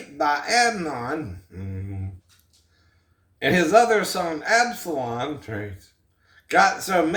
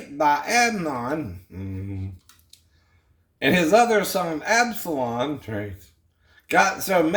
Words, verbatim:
by Amnon, mm-hmm. and his other son Absalom got so